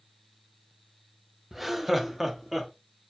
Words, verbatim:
(no speech)